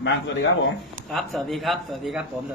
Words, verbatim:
บางสวัสดีครับผมครับสวัสดีครับสวัสดีครับผม